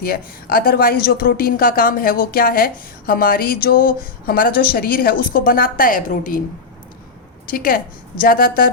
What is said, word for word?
है। अदरवाइज जो प्रोटीन का काम है वो क्या है, हमारी जो हमारा जो शरीर है उसको बनाता है प्रोटीन, ठीक है। ज़्यादातर